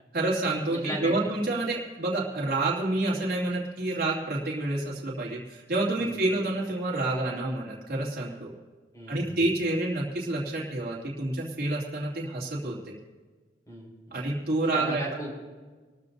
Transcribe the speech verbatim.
खरंच सांगतो, की कुठला जेव्हा वेळ? तुमच्यामध्ये बघा राग मी असं नाही म्हणत, की राग प्रत्येक वेळेस असलं पाहिजे. जेव्हा तुम्ही फेल होता ना, तेव्हा राग आणा मनात. खरंच सांगतो. आणि हं, ते चेहरे नक्कीच लक्षात ठेवा, की तुमच्या फेल असताना ते हसत होते. हं. आणि तो राग आहे बघा ना खूप